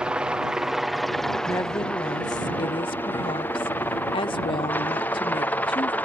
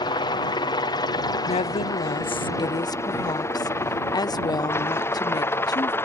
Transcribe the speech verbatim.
Nevertheless, it is perhaps as well not to make too